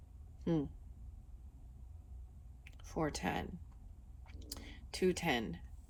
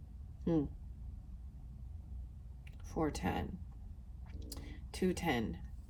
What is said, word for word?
Hmm. four ten. two ten.